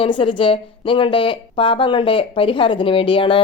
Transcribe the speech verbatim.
അനുസരിച്ച് നിങ്ങളുടെ പാപങ്ങളുടെ പരിഹാരത്തിന് വേണ്ടിയാണ്.